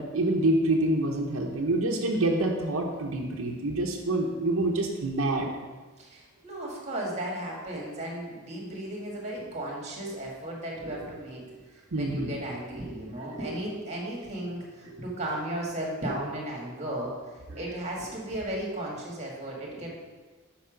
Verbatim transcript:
even deep breathing wasn't helping. You just didn't get that thought to deep breathe. You just were you were just mad. No, of course, that happens. And deep breathing is a very conscious effort that you have to make when you get angry. You know, any anything to calm yourself down in anger, it has to be a very conscious effort. It can